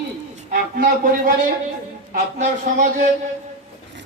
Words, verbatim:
আপনার পরিবারে, আপনার সমাজে